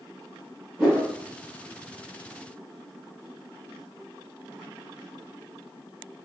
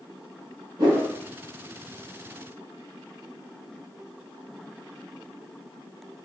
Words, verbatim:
(no speech)